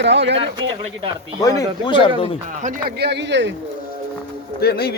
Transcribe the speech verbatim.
ਹੋ ਗਿਆ ਜੀ, ਅਗਲੇ ਜੀ ਡਰਦੀ ਕੋਈ ਨਹੀਂ ਤੂੰ ਛੱਡ ਦੋ ਵੀ ਹਾਂਜੀ ਅੱਗੇ ਆ ਗਈ ਜੇ ਤੇ ਨਹੀਂ